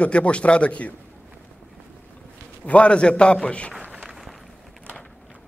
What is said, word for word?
eu ter mostrado aqui. Várias etapas